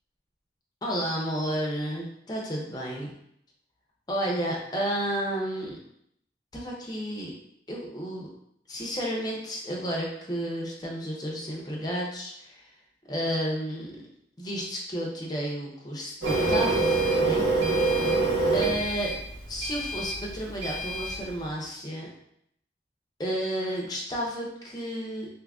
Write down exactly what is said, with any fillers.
Olá, amor. Está tudo bem? Olha, estava aqui. Eu, o- sinceramente, agora que estamos os dois desempregados, hum, visto que eu tirei o curso de carro, né? Ah, se eu fosse para trabalhar para uma farmácia, ah, gostava que